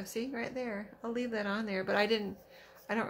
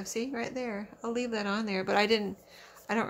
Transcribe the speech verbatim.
See right there. I'll leave that on there, but I didn't, I don't